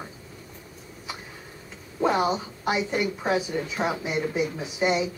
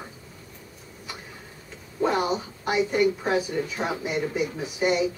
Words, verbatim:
Well, I think President Trump made a big mistake.